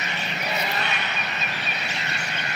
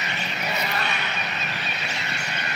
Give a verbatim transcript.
(no speech)